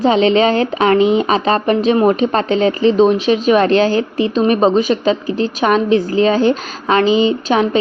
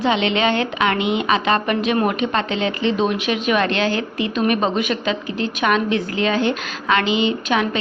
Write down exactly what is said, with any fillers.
झालेले आहेत आणि आता आपण जे मोठे पातेल्यातली दोनशे ज्वारी आहेत ती तुम्ही बघू शकतात किती छान भिजली आहे आणि छान